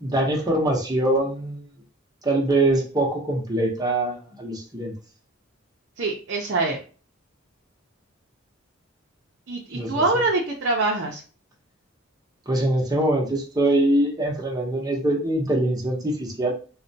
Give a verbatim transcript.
dan información tal vez poco completa a los clientes. Sí, esa es. ¿Y, y No tú sé si. ahora de qué trabajas? Pues en este momento estoy entrenando en esto de inteligencia artificial